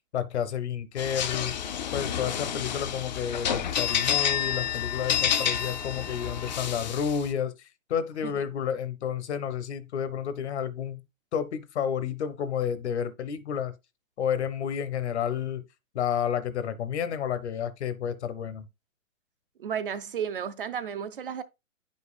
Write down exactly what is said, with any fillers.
las que hace Vin Kerry, pues todas estas películas como que de Scary Movie, las películas estas parecidas como que ¿Y dónde están las rubias? Todo este tipo de películas. Entonces, no sé si tú de pronto tienes algún topic favorito como de, de ver películas o eres muy en general la, la que te recomienden o la que veas que puede estar buena. Bueno, sí, me gustan también mucho las